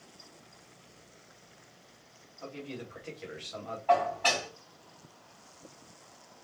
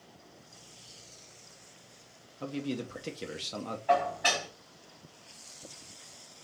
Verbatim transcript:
I'll give you the particulars some other